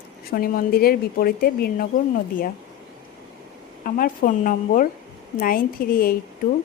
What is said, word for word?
শনি মন্দিরের বিপরীতে বীরনগর নদিয়া। আমার ফোন নম্বর নাইন থ্রি এইট টু